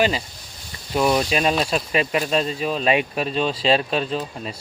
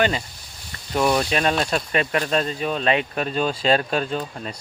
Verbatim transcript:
હોય ને તો ચેનલને સબસ્ક્રાઈબ કરતા જજો, લાઈક કરજો, શેર કરજો અને